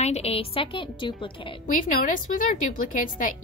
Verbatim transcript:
find a second duplicate. We've noticed with our duplicates that